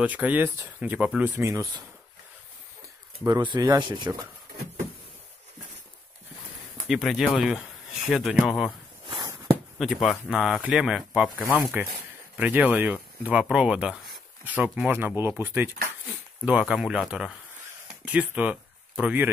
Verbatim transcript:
Точка є, ну, типа плюс-мінус. Беру свій ящичок і приділаю ще до нього, ну типа на клеми, папки-мамки, приділаю два провода, щоб можна було пустити до акумулятора. Чисто провірити.